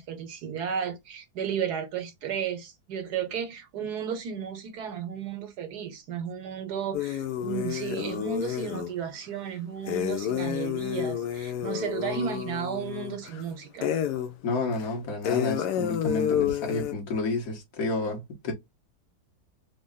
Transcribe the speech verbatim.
felicidad, de liberar tu estrés. Yo creo que un mundo sin música no es un mundo feliz, no es un mundo, Bueno, mm, sí, es un bueno, mundo sin bueno. motivación, es un mundo Eh, sin bueno, bueno, alegrías. No sé, ¿tú te has imaginado un bueno. mundo sin música? Eh, No, no, no, para nada, Eh, es bueno, completamente bueno, necesario, bueno. como tú lo dices, te digo, te